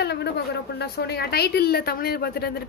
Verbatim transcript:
Video பார்க்குறோம் அப்படின்னா so நீங்கள் டைட்டிலில் தமிழில் பார்த்துட்டு வந்துருப்பீங்க.